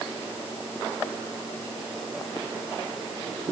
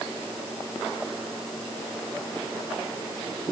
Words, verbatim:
(no speech)